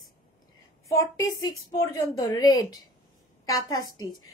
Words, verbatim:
Forty six পর্যন্ত red কাঁথা stitch.